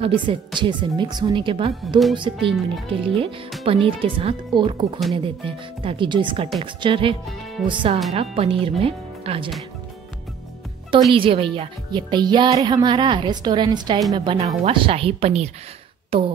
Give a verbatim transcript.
अब इसे अच्छे से मिक्स होने के बाद दो से तीन मिनट के लिए पनीर के साथ और कुक होने देते हैं, ताकि जो इसका टेक्सचर है वो सारा पनीर में आ जाए। तो लीजिए भैया, ये तैयार है हमारा रेस्टोरेंट स्टाइल में बना हुआ शाही पनीर। तो